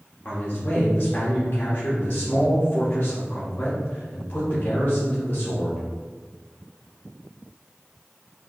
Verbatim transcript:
On his way, the Spaniard captured the small fortress of Conquet and put the garrison to the sword.